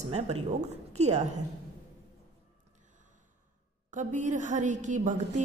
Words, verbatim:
में प्रयोग किया है। कबीर हरि की भक्ति